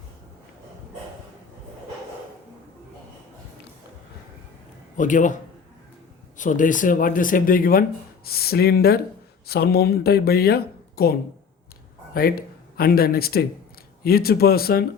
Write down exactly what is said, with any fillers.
ஓகேவா? So they say what the shape they given, cylinder surmounted by a cone, right? And the next each person